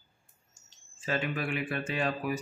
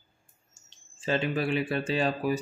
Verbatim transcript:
setting पर click करते ही आपको इस